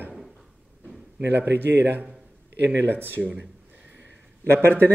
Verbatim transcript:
nella preghiera e nell'azione. L'appartenenza